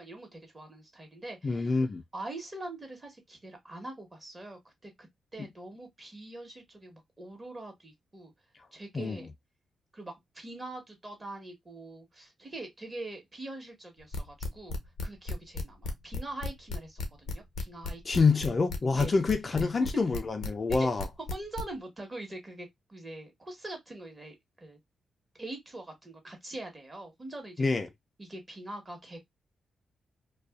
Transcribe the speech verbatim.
이런 거 되게 좋아하는 스타일인데 음. 아이슬란드를 사실 기대를 안 하고 갔어요. 근데 그때 너무 비현실적이고 막 오로라도 있고 되게 어. 그리고 막 빙하도 떠다니고 되게 되게 비현실적이었어 가지고 그게 기억이 제일 남아요. 빙하 하이킹을 했었거든요. 빙하 하이킹을 진짜요? 와, 네. 전 그게 가능한지도 몰랐네요. 이게 와. 혼자는 못하고 이제 그게 이제 코스 같은 거 이제 그 데이 투어 같은 걸 같이 해야 돼요. 혼자는 이제 네. 이게 빙하가 개